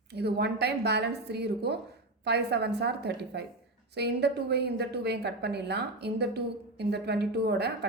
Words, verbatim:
இது one time balance three இருக்கும். Five sevens are thirty five. So இந்த டூவையும் இந்த டூவையும் கட் பண்ணிடலாம். இந்த டூ இந்த டுவெண்ட்டி டூவோட